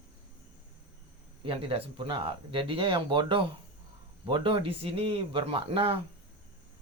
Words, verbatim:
yang tidak sempurna. Jadinya yang bodoh. Bodoh di sini bermakna